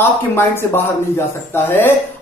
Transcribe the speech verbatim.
आपके माइंड से बाहर नहीं जा सकता है।